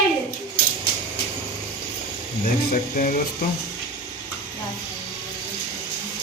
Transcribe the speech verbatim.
देख सकते हैं दोस्तों,